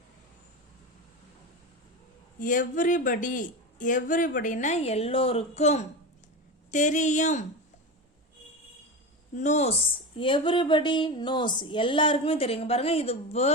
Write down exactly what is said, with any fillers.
Everybody, எவ்ரிபடினா எல்லோருக்கும். தெரியும், nose, everybody knows, எல்லாருக்குமே தெரியுங்க. பாருங்க, இது